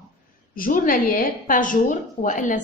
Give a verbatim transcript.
journalière par jour وإلا